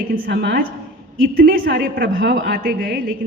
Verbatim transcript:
लेकिन समाज इतने सारे प्रभाव आते गए, लेकिन